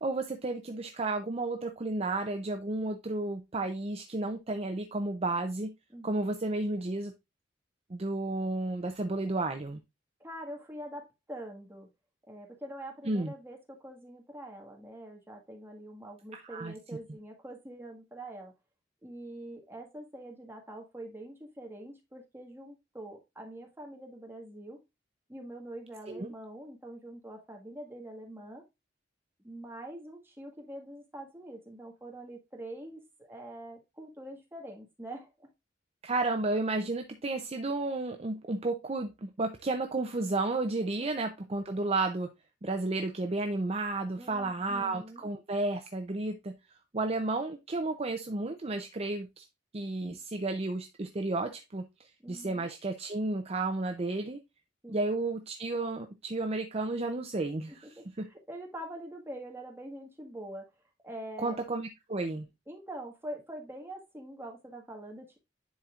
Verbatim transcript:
Ou você teve que buscar alguma outra culinária de algum outro país que não tem ali como base, como Uhum. você mesmo diz, do da cebola e do alho? Cara, eu fui adaptando, eh, porque não é a Hum. primeira vez que eu cozinho pra ela, né, eu já tenho ali uma alguma Ah, sim. experiênciazinha cozinhando pra ela. E essa ceia de Natal foi bem diferente, porque juntou a minha família do Brasil, e o meu noivo é Sim. alemão, então juntou a família dele alemã, mais um tio que veio dos Estados Unidos, então foram ali três, eh, culturas diferentes, né. Caramba, eu imagino que tenha sido um um um pouco uma pequena confusão, eu diria, né, por conta do lado brasileiro que é bem animado, fala alto, Uhum. conversa, grita. O alemão, que eu não conheço muito, mas creio que que siga ali o es o estereótipo de ser Uhum. mais quietinho, calmo na dele, e aí Sim. o tio tio americano já não sei. Ele estava ali no meio, ele era bem gente boa. Conta Eh como é que foi. Então, foi foi bem assim, igual você tá falando, ti